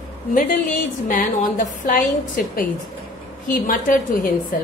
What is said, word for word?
Middle-aged man on the flying trapeze. He muttered to himself.